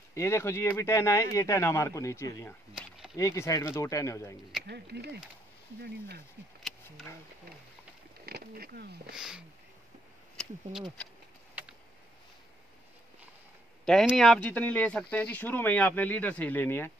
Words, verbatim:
ये देखो जी, ये भी टहना है, ये टहना हमारे को नहीं चाहिए जी। यहाँ एक ही साइड में दो टहने हो जाएंगे। ठीक है, टहनी आप जितनी ले सकते हैं जी, शुरू में ही आपने लीडर से ही लेनी है।